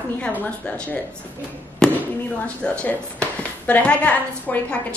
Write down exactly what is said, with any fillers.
me have a lunch without chips. You need a lunch without chips. But I had gotten this forty pack of